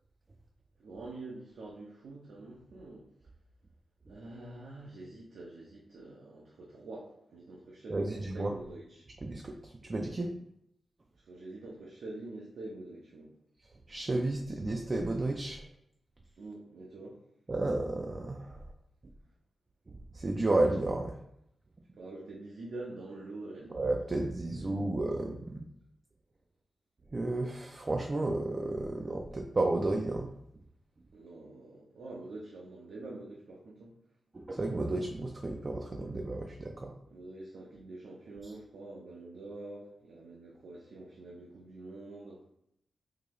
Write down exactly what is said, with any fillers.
Grand milieu de l'histoire du foot. hum, hum. Ah, j'hésite, j'hésite euh, entre trois. J'hésite entre Xavi, Vas-y, Iniesta et dis-moi. Modric. Est-ce que tu tu m'as dit qui? J'hésite entre Xavi, Iniesta et Modric, moi. Xavi, Iniesta et Modric. Hum, Et toi? Euh, C'est dur à dire. Ouais, Tu peux rajouter des Zidane dans le lot à la limite. Ouais, peut-être Zizou. euh, euh, franchement, euh, non, peut-être pas Rodri, hein. Non. Oh, Modric il rentre dans le débat, Modric par contre, hein. C'est vrai que Modric, Moustri, il peut rentrer dans le débat, ouais, je suis d'accord. Modric cinq Ligue des Champions, je crois, un Ballon d'Or. Il ramène la Croatie en finale de Coupe du Monde.